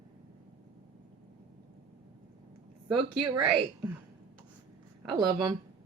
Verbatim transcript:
So cute, right? I love them.